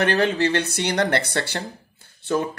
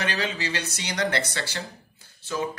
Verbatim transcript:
Very well, we will see in the next section. So